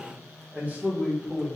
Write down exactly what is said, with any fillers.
and swimming pool.